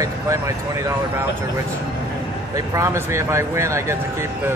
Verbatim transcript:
I can play my twenty dollar voucher, which they promised me if I win, I get to keep the